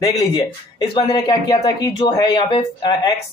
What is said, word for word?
देख लीजिए इस बंदे ने क्या किया था कि जो है यहाँ पे एक्स